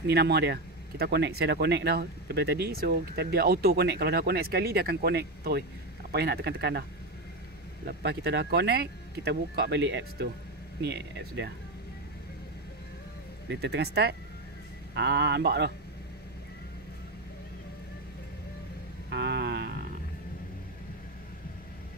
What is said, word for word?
Ni nama dia. Kita connect. Saya dah connect dah daripada tadi. So kita dia auto connect. Kalau dah connect sekali dia akan connect terus. Tak payah nak tekan-tekan dah. Lepas kita dah connect, kita buka balik apps tu. Ni apps dia. Kita tengah start. Ah, nampak dah. Ah.